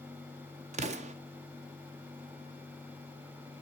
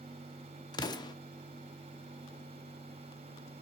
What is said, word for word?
(no speech)